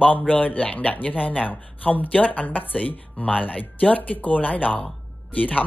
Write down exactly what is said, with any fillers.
bom rơi lạng đạng như thế nào, không chết anh bác sĩ mà lại chết cái cô lái đò. Chị Thắm